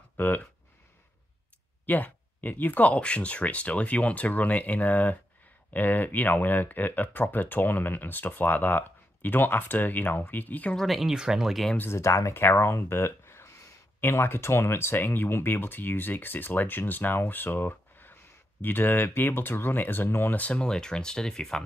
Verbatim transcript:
But yeah, you've got options for it still if you want to run it in a, uh, you know, in a, a proper tournament and stuff like that. You don't have to, you know, you, you can run it in your friendly games as a Daima-Keiron, but in like a tournament setting, you won't be able to use it because it's Legends now, so you'd uh, be able to run it as a non-assimilator instead if you fancy.